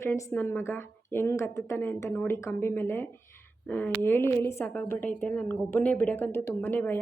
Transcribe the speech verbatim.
Friends, ನನ್ನ ಮಗ ಹೆಂಗೆ ಹತ್ತುತ್ತಾನೆ ಅಂತ ನೋಡಿ ಕಂಬಿ ಮೇಲೆ ಹೇಳಿ ಹೇಳಿ ಸಾಕಾಗ್ಬಿಟ್ಟೈತೆ. ನನಗೊಬ್ಬನೇ ಬಿಡೋಕ್ಕಂತೂ ತುಂಬಾ ಭಯ.